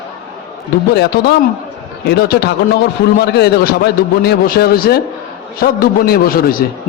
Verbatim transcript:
দুব্বর এত দাম? এটা হচ্ছে ঠাকুরনগর ফুল মার্কেট। এই দেখো সবাই দুব্বো নিয়ে বসে রয়েছে, সব দুব্বো নিয়ে বসে রয়েছে।